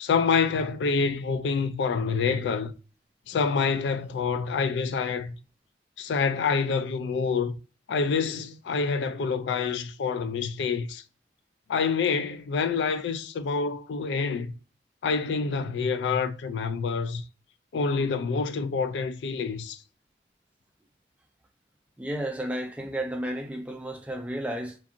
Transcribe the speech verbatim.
Some might have prayed hoping for a miracle. Some might have thought, I wish I had said I love you more. I wish I had apologized for the mistakes I made. When life is about to end, I think the heart remembers only the most important feelings. Yes, and I think that the many people must have realized